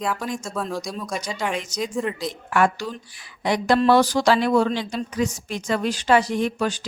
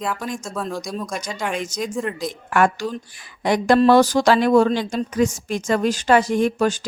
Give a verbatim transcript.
आपण इथं बनवते मुगाच्या डाळीचे धिरडे. आतून एकदम मऊसूत आणि वरून एकदम क्रिस्पी चविष्ट अशी ही पौष्टिक